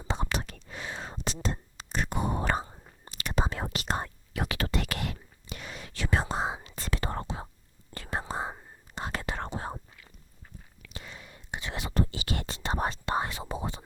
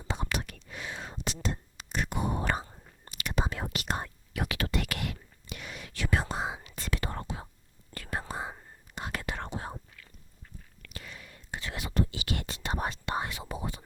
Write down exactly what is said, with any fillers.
생각난다 갑자기. 어쨌든 그거랑 그 다음에 여기가 여기도 되게 유명한 집이더라고요. 유명한 가게더라고요. 그 중에서도 이게 진짜 맛있다 해서 먹었었는데